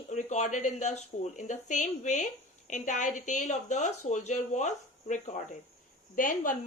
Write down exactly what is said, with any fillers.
recorded in the school. In the same way, entire detail of the soldier was recorded. Then one